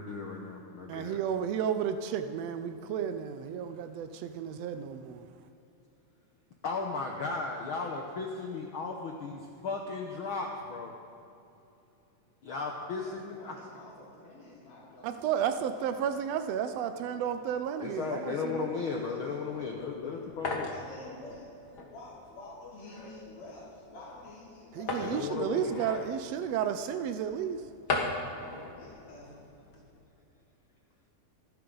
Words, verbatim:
And he over, he over the chick, man. We clear now. He don't got that chick in his head no more. Oh my God, y'all are pissing me off with these fucking drops, bro. Y'all pissing me off. I thought, that's the, the first thing I said. That's why I turned off the Atlanta game. Right. They don't want to win, bro. They don't want to win. Let, let them keep on winning. He, he should at least got, he should have got a series at least.